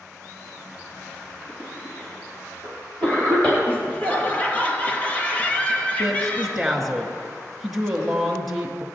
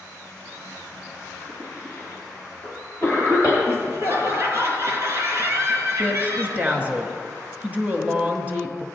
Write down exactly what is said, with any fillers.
Phipps was dazzled. He drew a long, deep